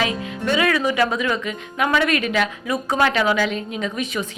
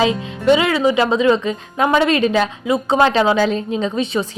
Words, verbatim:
വെറും എഴുന്നൂറ്റമ്പത് രൂപക്ക് നമ്മുടെ വീടിന്റെ ലുക്ക് മാറ്റാന്ന് പറഞ്ഞാൽ നിങ്ങൾക്ക് വിശ്വസിക്കാം.